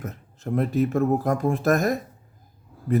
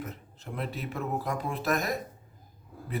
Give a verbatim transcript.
पर, समय टी पर वो कहाँ पहुँचता है,